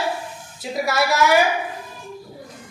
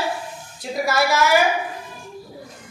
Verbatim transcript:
चित्र काय काय